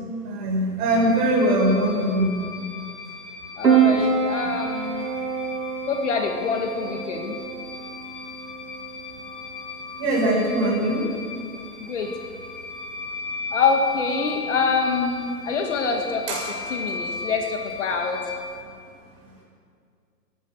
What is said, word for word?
I am very well. How are you? All right. Um, hope you had a wonderful weekend. Yes, I do. And you? Great. Okay. Um, I just want us to talk for fifteen minutes. Let's talk about